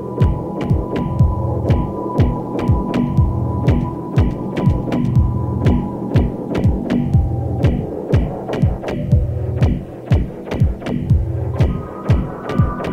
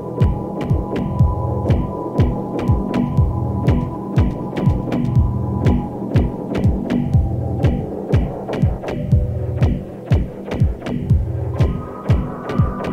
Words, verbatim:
(no speech)